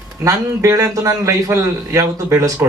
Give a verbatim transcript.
ನನ್ನ ಬೇಳೆ ಅಂತೂ ನನ್ನ ಲೈಫಲ್ಲಿ ಯಾವತ್ತೂ ಬೆಳೆಸ್ಕೊಳ್ತೀನಿ.